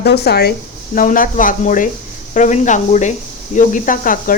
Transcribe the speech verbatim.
Madhav Sale, Navnath Waghmode, Pravin Gangude, Yogita Kakad,